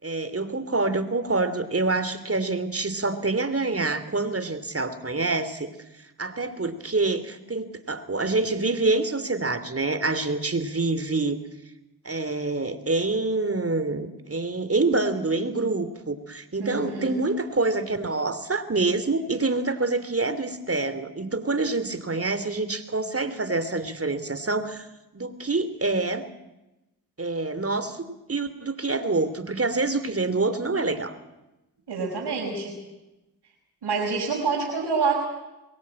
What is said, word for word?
É, eu concordo, eu concordo. Eu acho que a gente só tem a ganhar quando a gente se autoconhece, até porque tem- a a gente vive em sociedade, né? A gente vive é, em, em, em bando, em grupo. Então, tem Uhum. muita coisa que é nossa mesmo e tem muita coisa que é do externo. Então, quando a gente se conhece, a gente consegue fazer essa diferenciação do que é, é nosso e o- do que é do outro. Porque às vezes o que vem do outro não é legal. Exatamente. Mas a gente não pode controlar